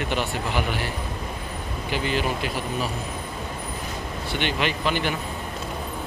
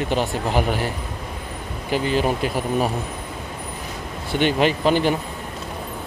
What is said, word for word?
इसी तरह से बहाल रहे, कभी ये रौनकें ख़त्म ना हो। सिद्दीक भाई पानी देना।